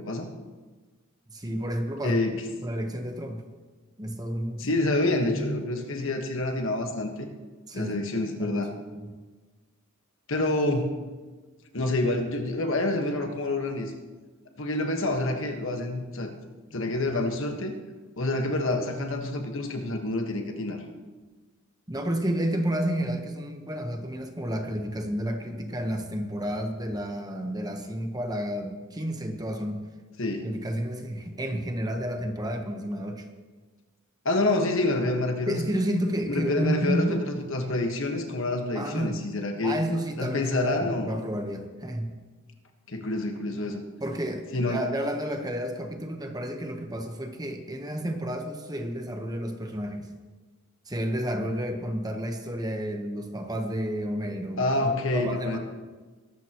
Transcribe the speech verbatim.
¿Qué pasa? Sí, por ejemplo, para, Eh, que- para la elección de Trump en Estados Unidos. sí, sabe bien, de hecho, yo creo que sí, sí le han atinado bastante las Sí, elecciones, es verdad. bastante. Pero, no sé, igual, yo, yo, me parece muy raro cómo logran eso. Porque lo he pensado, ¿será que lo hacen? O sea, ¿será que de verdad no es suerte? ¿O será que de verdad sacan tantos capítulos que pues alguno le tiene que atinar? No, pero es que hay hay temporadas en general que son buenas. O sea, tú miras como la calificación de la crítica en las temporadas de la, de las cinco a la quince y todas son Sí. calificaciones en en general de la temporada de por encima de ocho. Ah, no, no, sí, sí, me refiero, me refiero, Es que yo siento que, me que refiero, me un refiero respecto, punto. respecto a las predicciones, ¿cómo eran las predicciones? Ah, ¿Y será ah, que eso sí, las también tiene pensará? su gran No, probabilidad. qué curioso, qué curioso eso. Porque Sí, ya, ya no, hablando de la calidad de los capítulos, me parece que lo que pasó fue que en esas temporadas justo se dio el desarrollo de los personajes. Se dio el desarrollo de contar la historia de los papás de Homero, ah, ok, los papás de de Marge.